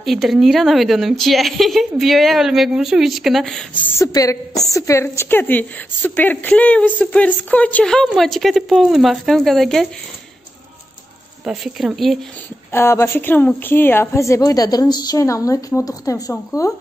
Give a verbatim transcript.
Ieder nira na medonum cie. Bioya al megum shuishkana super super chikati super клеевый super скотч хамма чикати полный махкам кадаге. Ба фикрам и ба фикрам ки апа зебой да дрынч чена мной ки мо духтем шонку.